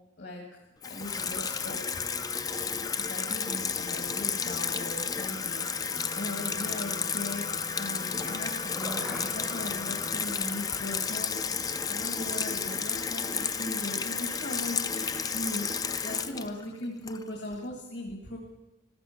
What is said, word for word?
like a little bit stuck. If I do this and I put it down and I send it, and I was there, I was like, um, I have to work, the person was working with me for help. I don't know where I was just not making it. The picture was not making it. Like, I was making progress, I was not seeing the progress.